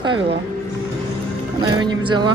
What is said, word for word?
Ставила. Она его не взяла.